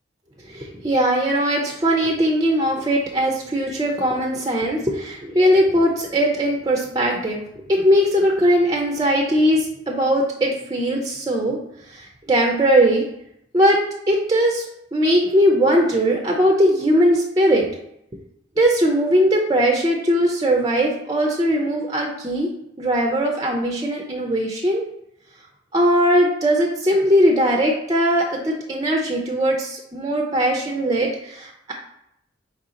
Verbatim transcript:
Yeah, you know, it's funny thinking of it as future common sense really puts it in perspective. It makes our current anxieties about it feel so temporary, but it does make me wonder about the human spirit. Does removing the pressure to survive also remove a key driver of ambition and innovation? Or does it simply redirect the, that energy towards more passion led